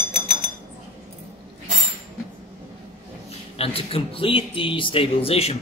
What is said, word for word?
And to complete the stabilization